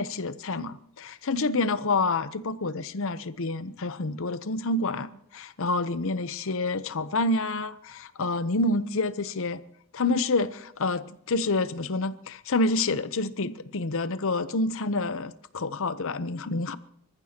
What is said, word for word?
系的菜嘛。像这边的话，就包括我在西班牙这边，还有很多的中餐馆，然后里面的一些炒饭呀，呃，柠檬鸡啊这些，他们是呃，就是怎么说呢？上面是写的，就是顶顶着那个中餐的口号，对吧？名名号